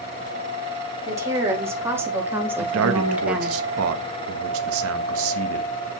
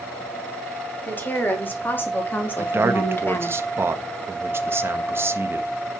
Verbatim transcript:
The terror of his possible counsel I for a darted moment towards vanished. the spot from which the sound proceeded.